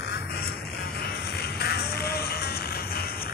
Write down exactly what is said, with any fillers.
(no speech)